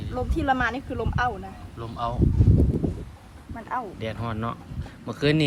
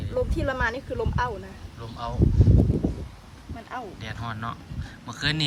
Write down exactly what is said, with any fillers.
ลมที่ละมานี่คือลมเอ้านะลมเอ้ามันเอ้าแดดฮ้อนเนาะเมื่อคืนนี้